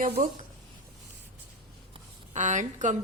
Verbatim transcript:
your book and come